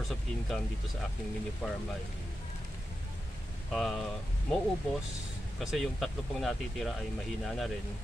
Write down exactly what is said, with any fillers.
source of income dito sa aking mini farm ay uh, mauubos kasi yung tatlo pong natitira ay mahina na rin.